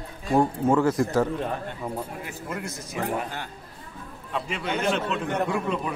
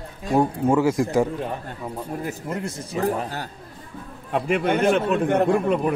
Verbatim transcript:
முருக சித்தர். ஆமாம், முருக சித்தர். அப்படியே இதில் போட்டுங்க, குரூப்பில் போட்டு